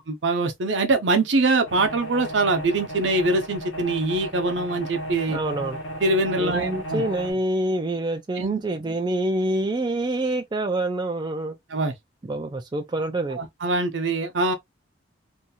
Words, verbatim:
బాగా వస్తుంది. అంటే మంచిగా పాటలు కూడా చాలా విరించినై విరసించితిని ఈ కవనం అని చెప్పి అవునవును. 'సిరివెన్నెల' ఆ! విరించినై విరచించితిని ఈ కవనం. శభాష్! అబ్బబ్బబ్బా! సూపర్ ఉంటది. ఆ! అలాంటిది. ఆ